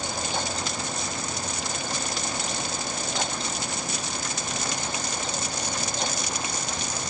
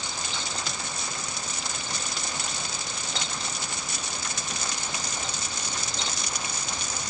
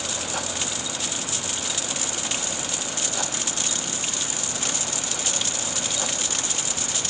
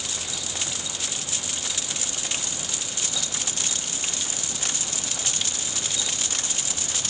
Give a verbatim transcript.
(no speech)